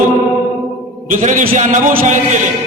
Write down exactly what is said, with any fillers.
दुसऱ्या दिवशी अण्णाभाऊ शाळेत गेले.